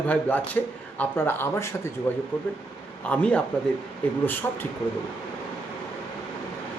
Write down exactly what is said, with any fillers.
ভাবে লাগছে আপনারা আমার সাথে যোগাযোগ করবেন, আমি আপনাদের এগুলো সব ঠিক করে দেবো।